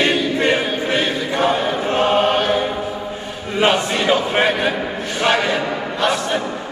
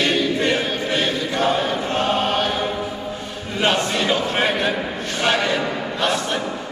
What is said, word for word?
Lass sie doch rennen, schreien, hassen,